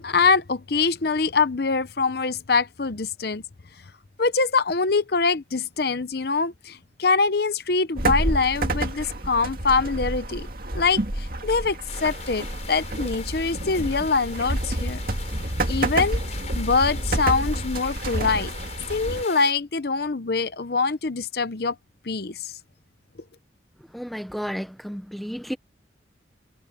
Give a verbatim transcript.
and occasionally a bear from a respectful distance, which is the only correct distance, you know. Canadians treat wildlife with this calm familiarity, like they've accepted that nature is the real landlords here. Even birds sound more polite, seeming like they don't wa- want to disturb your peace. Oh my god, I completely